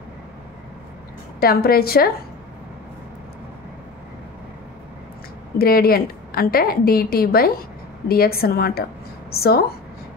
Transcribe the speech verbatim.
Temperature gradient అంటే DT by dx అనమాట. So